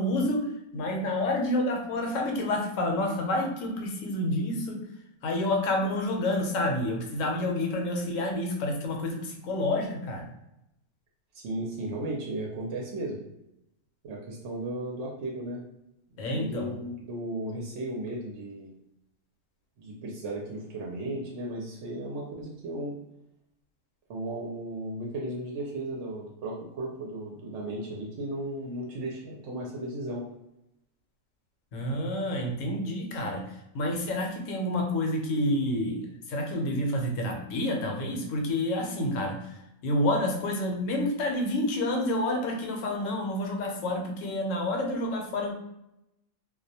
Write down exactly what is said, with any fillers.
uso, mas na hora de jogar fora, sabe que lá você fala, nossa, vai que eu preciso disso, aí eu acabo não jogando, sabe? Eu precisava de alguém pra me auxiliar nisso, parece que é uma coisa psicológica, cara. Sim, sim, realmente, é, acontece mesmo. É a questão do, do apego, né? É, então. Do, do receio, o medo de, de precisar daquilo futuramente, né? Mas isso aí é uma coisa que é um, é um, um mecanismo de defesa do, do próprio corpo, do, do- da mente ali, que não, não te deixa tomar essa decisão. Ah, entendi, cara. Mas será que tem alguma coisa que. Será que eu devia fazer terapia, talvez? Porque, assim, cara, eu olho as coisas, mesmo que tá ali vinte anos, eu olho pra aquilo e eu falo, não, eu não vou jogar fora, porque na hora de eu jogar fora